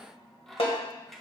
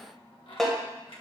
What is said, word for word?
(no speech)